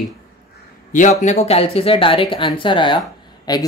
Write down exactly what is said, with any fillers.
ये अपने को कैल्सी से डायरेक्ट आंसर आया।